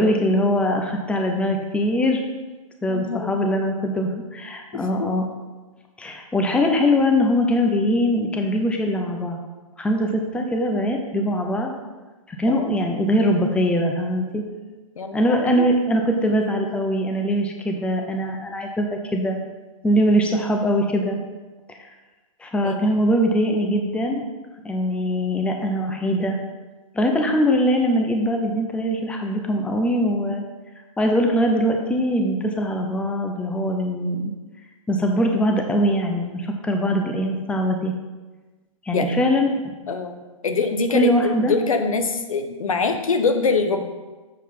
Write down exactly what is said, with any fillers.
باقول لِك اللي هو أخدت على دماغي كتير بسبب الصحاب اللي أنا كنت ب آه، آه. والحاجة الحلوة إن هُم كانوا جايين كانوا بييجوا شِلّة مع بعض، خمسة، ستة كده بنات بييجوا مع بعض، فكانوا يعني زي الرباطية بقى فاهمة أنتِ؟ يا أنا نهار أنا أبيض! أنا كنت بازعل أوي، أنا ليه مش كده، أنا أنا عايزة أبقى كده، ليه ما ليش صحاب أوي كده؟ فكان أيوه. الموضوع مضايقني جدًا إني لأ أنا وحيدة، لغاية الحمد لله لمّا لقيت بقى بنتين، تلاتة كده حبيتهم أوي و وعايزة أقول لِك لغاية دلوقتي بنتصل على بعض، اللي هو بن بنsupport بعض أوي يعني، بنفكّر بعض بالأيام الصعبة دي، يعني ي فعلًا آه، دي دي كل كانت واحدة دول كانوا ناس معاكِ ضد الرب